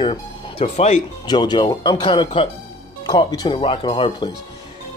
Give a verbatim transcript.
to fight JoJo, I'm kind of caught, caught between a rock and a hard place.